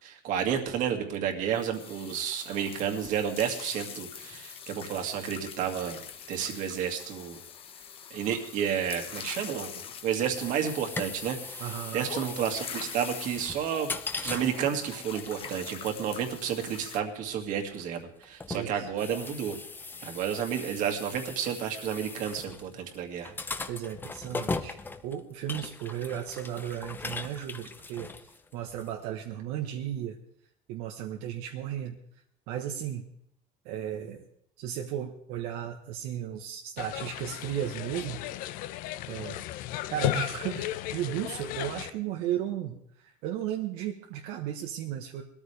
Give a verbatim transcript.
quarenta, né? Depois da guerra, os, os americanos deram dez por cento que a população acreditava ter sido o exército. E é, como é que chama? O exército mais importante, né? Uhum. dez por cento da população acreditava que só os americanos que foram importantes, enquanto noventa por cento acreditavam que os soviéticos eram. Só que agora mudou. Agora os eles acham noventa por cento acham que os americanos são importantes para a guerra. Pois é, interessante. O filme O Resgate do Soldado Ryan também ajuda, porque mostra a Batalha de Normandia e mostra muita gente morrendo. Mas assim, é, se você for olhar assim, as estatísticas frias mesmo, é, cara, de russo, eu acho que morreram, eu não lembro de, de cabeça assim, mas foi